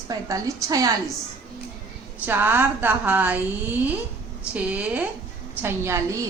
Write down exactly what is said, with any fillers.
पैंतालीस छियालीस, चार दहाई छः छियालीस।